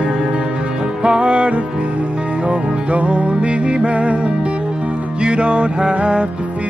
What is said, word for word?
a part of me, oh lonely man. You don't have to feel